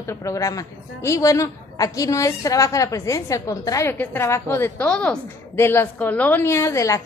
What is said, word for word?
otro programa. Y bueno, aquí no es trabajo de la presidencia, al contrario, que es trabajo de todos, de las colonias, de la